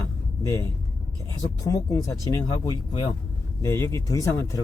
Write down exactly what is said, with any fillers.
네, 계속 토목공사 진행하고 있고요. 네, 여기 더 이상은 들어